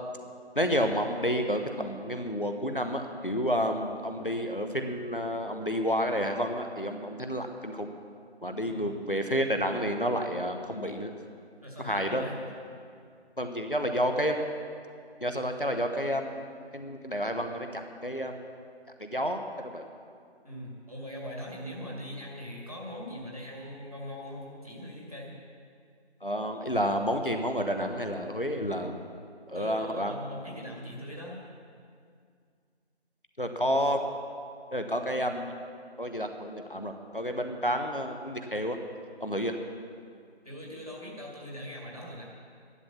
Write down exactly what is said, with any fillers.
Nếu như mà ông đi ở cái tầm cái mùa cuối năm á, kiểu uh, ông đi ở phía uh, ông đi qua cái đèo Hải Vân á, thì ông, ông thấy nó lạnh kinh khủng. Mà đi ngược về phía Đà Nẵng thì nó lại uh, không bị nữa. Nó hài đó. Tôi chịu chắc là do cái do sao đó chắc là do cái cái, cái đèo Hải Vân nó chặn cái chặn cái gió cái đó. Ừ. Ủa ngoài ngoài đó thì nếu mà đi ăn thì có món gì mà đi ăn ngon ngon không? Chỉ tôi cái. Ờ, ý là món gì, món ở Đà Nẵng hay là Huế hay là ở Hội An? Những cái nào chỉ tôi đó. Rồi có rồi có cái um, có cái gì ta? Không tìm ẩm rồi. Có cái bánh tráng uh, thịt heo á. Ông thử chưa? Chưa chưa đâu biết đâu, tôi đã ra ngoài đó rồi nè.